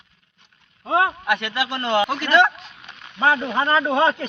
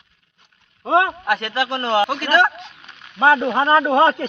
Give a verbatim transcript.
હો આ શેતા કોનો હો કીધું માં ડોહાના ડોહા કે